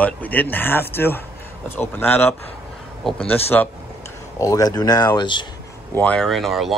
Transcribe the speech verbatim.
but we didn't have to. Let's open that up, open this up. All we gotta do now is wire in our